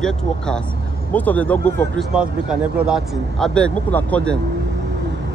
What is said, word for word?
get workers. Most of them don't go for Christmas break and every other thing. I beg, Mokula call them.